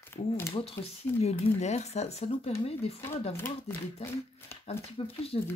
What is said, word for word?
ou votre signe lunaire. Ça, ça nous permet des fois d'avoir des détails, un petit peu plus de détails.